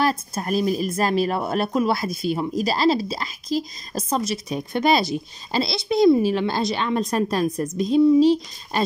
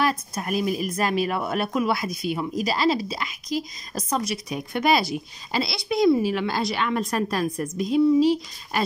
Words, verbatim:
التعليم الإلزامي لكل واحدة فيهم. إذا أنا بدي أحكي السبجكت هيك، فباجي أنا إيش بهمني لما أجي أعمل sentences؟ بهمني